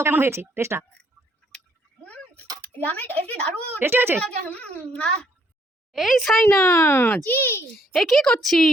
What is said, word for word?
কেমন হয়েছে টেস্টটা? এই সাইনাজ, এ কি করছিস?